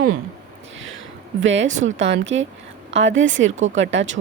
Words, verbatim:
वह सुल्तान के आधे सिर को कटा छोड़